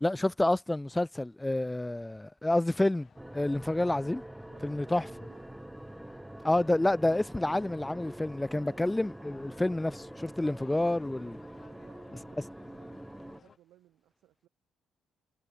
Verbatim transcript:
لا شفت اصلا مسلسل، آه، قصدي فيلم، آه، الانفجار العظيم، فيلم تحفه. اه ده لا ده اسم العالم اللي عامل الفيلم، لكن بكلم الفيلم نفسه. شفت الانفجار وال أس... أس...